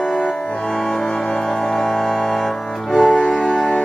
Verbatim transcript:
(no speech)